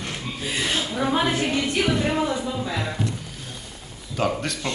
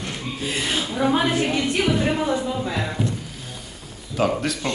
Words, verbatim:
Громада Чернівців отримала зло мера. Так, десь